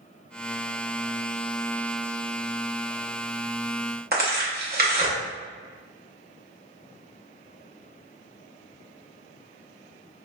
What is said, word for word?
(no speech)